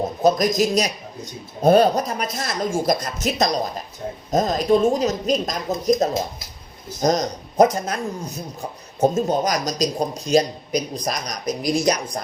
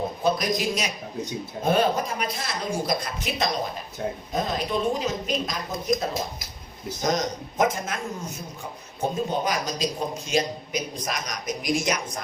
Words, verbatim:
ความเคยชินไงเออเพราะธรรมชาติเราอยู่กับขับคิดตลอดอ่ะเออไอตัวรู้เนี่ยมันวิ่งตามความคิดตลอดเออเพราะฉะนั้นผมถึงบอกว่ามันเป็นความเพียรเป็นอุตสาหะเป็นวิริยะอุตสาหะ